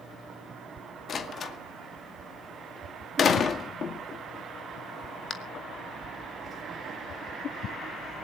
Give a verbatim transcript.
(no speech)